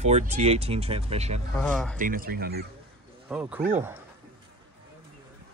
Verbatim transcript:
Ford T eighteen transmission. Uh, Dana three hundred. Oh, cool.